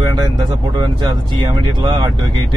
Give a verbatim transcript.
വേണ്ട എന്താ സപ്പോർട്ട് വേണമെന്ന് വെച്ചാൽ അത് ചെയ്യാൻ വേണ്ടിയിട്ടുള്ള അഡ്വക്കേറ്റ്